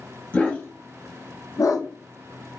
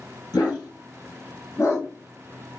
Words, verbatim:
(no speech)